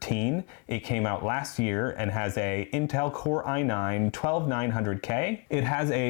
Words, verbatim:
thirteen. It came out last year and has a Intel Core i nine twelve nine hundred K. It has a